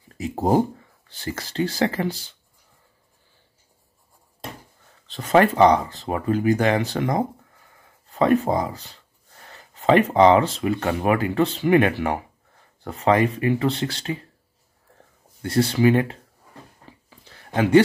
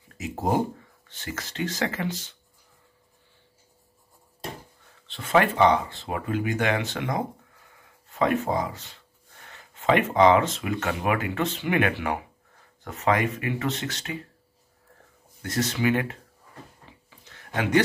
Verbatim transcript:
equal sixty seconds. So five hours, what will be the answer now? five hours. five hours will convert into minute now. So five into sixty. This is minute. And this